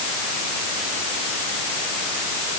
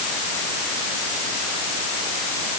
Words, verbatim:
(no speech)